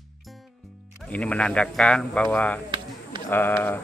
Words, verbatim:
Ini menandakan bahwa uh,